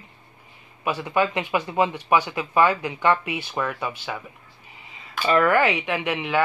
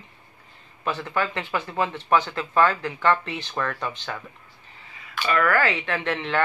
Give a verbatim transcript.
Positive five times positive one, that's positive five. Then copy square root of seven. Alright, and then last